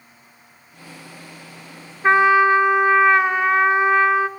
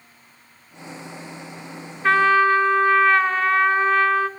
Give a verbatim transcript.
(no speech)